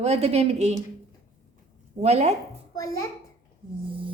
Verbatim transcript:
الولد ده بيعمل ايه؟ ولد ولد